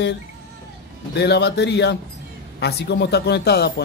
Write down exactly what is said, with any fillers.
de la batería, así como está conectada, pues